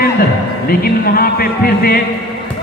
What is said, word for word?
लेकिन वहां पे फिर से